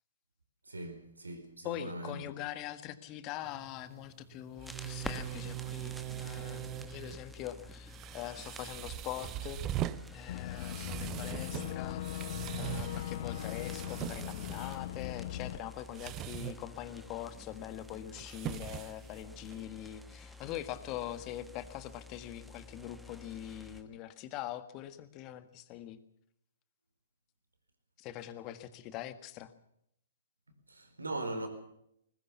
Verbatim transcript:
Sì, sì, Poi sicuramente. coniugare altre attività è molto più, più semplice. Poi, eh, io ad esempio eh, sto facendo sport, eh, sono in palestra, eh, qualche volta esco a fare camminate, eccetera, ma poi con gli altri compagni di corso è bello poi uscire, fare giri. Ma tu hai fatto, se per caso partecipi in qualche gruppo di università oppure semplicemente stai lì? Stai facendo qualche attività extra? No, no, no.